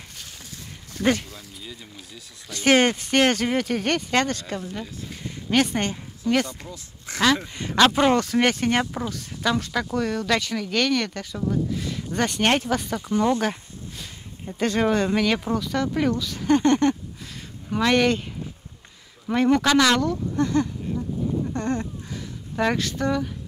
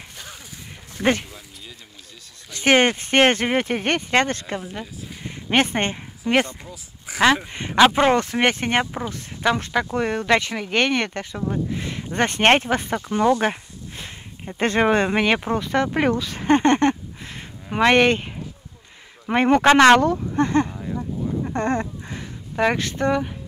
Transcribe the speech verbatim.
Да, куда не едем, мы здесь остаемся. Все, все живете здесь, рядышком, да? Здесь. Местные? Мест... Опрос. А? Опрос, у меня сегодня опрос. Потому что такой удачный день, это чтобы заснять вас так много. Это же мне просто плюс. Моей, моему каналу. Так что...